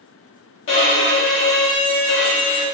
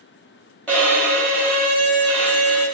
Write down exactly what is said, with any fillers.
(no speech)